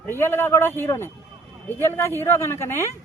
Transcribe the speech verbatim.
Real గా కూడా హీరోనే. రియల్ గా హీరో కనుకనే